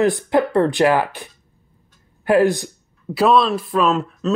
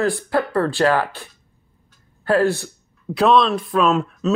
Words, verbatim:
Pepperjack has gone from